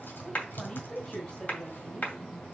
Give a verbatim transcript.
Funny creatures, said the Red King.